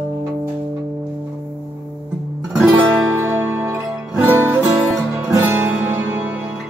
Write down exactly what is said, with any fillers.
(no speech)